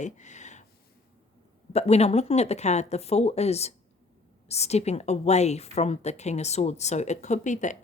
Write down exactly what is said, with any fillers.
But when I'm looking at the card, the Fool is stepping away from the King of Swords. So it could be that